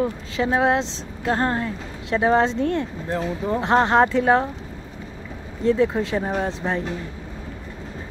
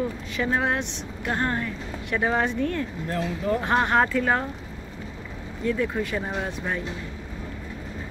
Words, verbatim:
शाहनवाज कहाँ है? शाहनवाज नहीं है? मैं हूँ तो। हाँ, हाथ हिलाओ। ये देखो शाहनवाज भाई है।